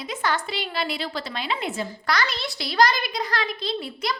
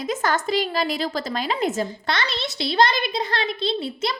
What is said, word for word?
ఇది శాస్త్రీయంగా నిరూపితమైన నిజం. కానీ శ్రీవారి విగ్రహానికి నిత్యం